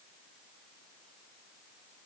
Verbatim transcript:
(no speech)